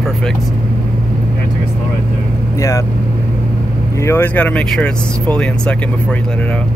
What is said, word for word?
perfect. Yeah, I took it slow right there. Yeah. You always got to make sure it's fully in second before you let it out.